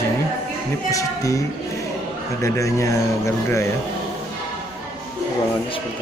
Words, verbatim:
Ini, ini posisi dadanya Garuda ya. Ruangannya seperti